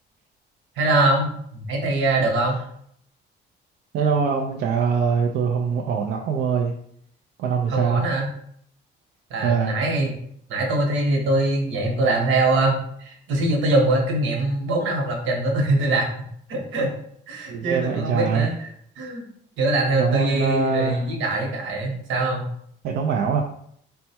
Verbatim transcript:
Hello ông, thấy thi ờ, được không? Hello ông, trời ơi, tôi không ổn lắm ông ơi. Còn ông thì Không ổn sao? hả? Là À, nãy thì nãy tôi thi thì tôi vậy tôi làm theo ờ, tôi sử dụng tôi dùng ờ, kinh nghiệm bốn năm học lập trình của tôi tôi làm gì chứ ghê tôi vậy cũng không biết nữa. trời. Chưa làm theo Giống tư ông duy rồi uh, viết đại viết đại sao không? hệ thống ảo à?